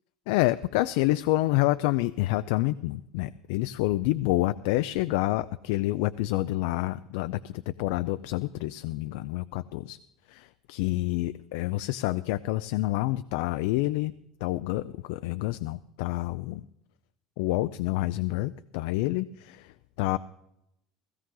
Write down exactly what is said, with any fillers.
É, porque assim, eles foram relativamente, relativamente, não, né? Eles foram de boa até chegar aquele, o episódio lá da, da quinta temporada, o episódio treze, se eu não me engano, não é o quatorze. Que é, você sabe que é aquela cena lá onde tá ele, tá o Gus, o Gus, é o Gus não, tá o, o Walt, né, o Heisenberg, tá ele, tá